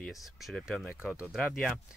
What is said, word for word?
Jest przylepiony kod od radia.